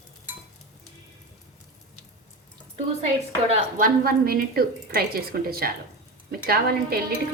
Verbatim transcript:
Two sides కూడా one one minute fry చేసుకుంటే చాలు. మీకు కావాలంటే ఎల్లిటి